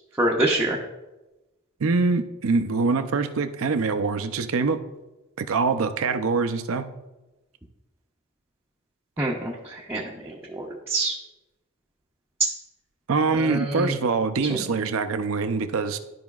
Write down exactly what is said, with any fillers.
for this year. Mm, mm, well, when I first clicked Anime Awards, it just came up like all the categories and stuff. Hmm. Anime Awards. Um, first of all, Demon Slayer's not gonna win because